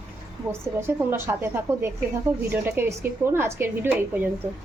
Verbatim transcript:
বুঝতে পারছো। তোমরা সাথে থাকো, দেখতে থাকো, ভিডিওটাকে স্কিপ করো না। আজকের ভিডিও এই পর্যন্ত।